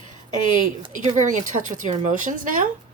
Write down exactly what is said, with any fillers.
a you're very in touch with your emotions now.